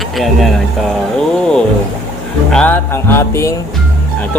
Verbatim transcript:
Yan, yan. Ito. Oh. At ang ating, ito,